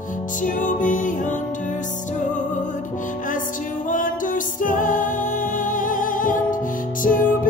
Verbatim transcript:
to be understood as to understand, to be